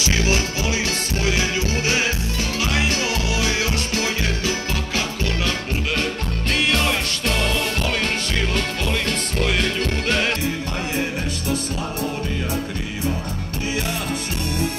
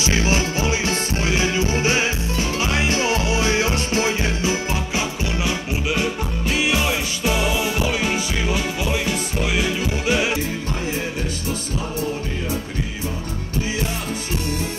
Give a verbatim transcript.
Život volim svoje ljude, ajmo još po jednu pa kako nam bude. Joj što volim život, volim svoje ljude. Ma je nešto Slavonija kriva, ja ću